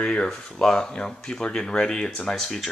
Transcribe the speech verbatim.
or if, you know, people are getting ready, it's a nice feature.